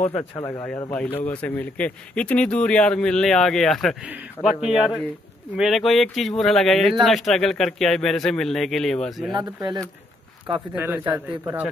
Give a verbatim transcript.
बहुत अच्छा लगा यार भाई लोगों से मिलके, इतनी दूर यार मिलने आ गए यार। बाकी यार मेरे को एक चीज बुरा लगा यार, इतना स्ट्रगल करके आए मेरे से मिलने के लिए। बस मिलना तो पहले काफी देर चाहते पर